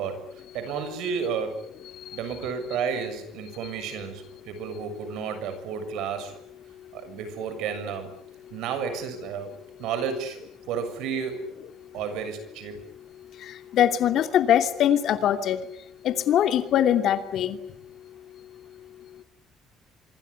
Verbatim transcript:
Uh, technology uh, democratized information. People who could not afford class uh, before can uh, now access uh, knowledge for a free or very cheap. That's one of the best things about it. It's more equal in that way.